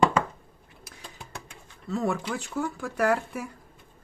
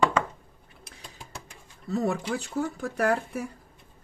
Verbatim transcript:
Морквочку потерти.